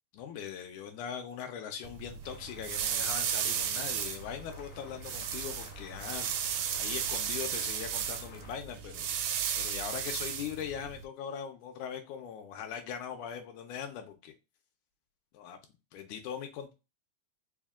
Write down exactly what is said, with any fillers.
No, hombre, yo andaba con una relación bien tóxica que no me dejaban salir con nadie. De vaina puedo estar hablando contigo porque ajá, ahí escondido te seguía contando mis vainas, pero, pero ya ahora que soy libre ya me toca ahora otra vez como jalar ganado para ver por dónde anda, porque no, ah, perdí todo mi, con-